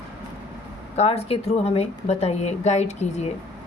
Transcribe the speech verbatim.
Cards के through हमें बताइए, गाइड कीजिए।